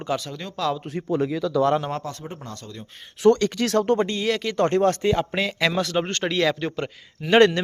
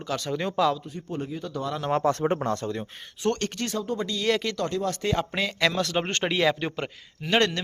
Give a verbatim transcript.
ਕਰ ਸਕਦੇ ਹੋ, ਭਾਵ ਤੁਸੀਂ ਭੁੱਲ ਗਏ ਤਾਂ ਦੁਬਾਰਾ ਨਵਾਂ ਪਾਸਵਰਡ ਬਣਾ ਸਕਦੇ ਹੋ। ਸੋ ਇੱਕ ਚੀਜ਼ ਸਭ ਤੋਂ ਵੱਡੀ ਇਹ ਹੈ ਕਿ ਤੁਹਾਡੇ ਵਾਸਤੇ ਆਪਣੇ M S W study app ਦੇ ਉੱਪਰ ਨੜਿਨਵੇਂ